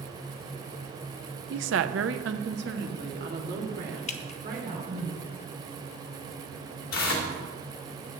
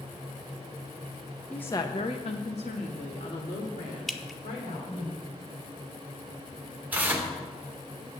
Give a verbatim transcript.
He sat very unconcernedly on a low branch right out in the